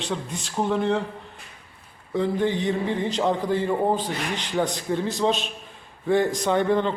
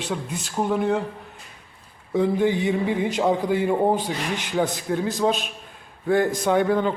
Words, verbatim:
Disk kullanıyor. Önde yirmi bir inç, arkada yine on sekiz inç lastiklerimiz var. Ve sahibine